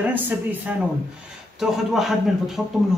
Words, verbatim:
برنسب ايثانول، بتاخذ واحد من بتحطه من